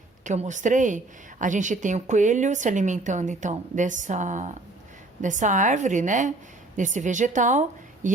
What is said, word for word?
que eu mostrei, a gente tem o coelho se alimentando, então, dessa, dessa árvore, né? Desse vegetal, e